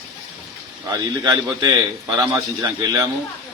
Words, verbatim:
వారి ఇల్లు కాలిపోతే పరామర్శించడానికి వెళ్ళాము.